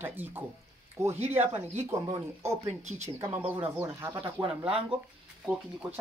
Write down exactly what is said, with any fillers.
jiko. Kwa hili hapa ni jiko ambalo ni open kitchen kama ambavyo unavyoona. Hapa takuwa na mlango kwa kijiko